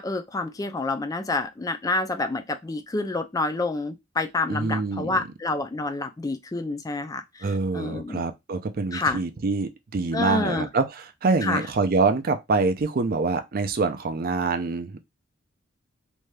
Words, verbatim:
เออ ความเครียดของเรามันน่าจะ น่า น่าจะแบบเหมือนกับดีขึ้น ลดน้อยลงไปตามอืลำดับ เพราะว่าม เราอะนอนหลับดีขึ้น ใช่ไหมคะ เออ เออ ครับ เออ ก็เป็นวคิ่ธะ ีที่ดีเออ มากเลยครับ แล้วถ้าอย่าคงงี้ ่ะ ขอย้อนกลับไปที่คุณบอกว่า ในส่วนของงาน